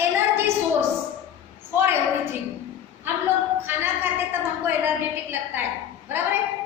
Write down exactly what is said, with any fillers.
Energy source for everything. हम लोग खाना खाते तब हमको एनर्जेटिक लगता है, बराबर है।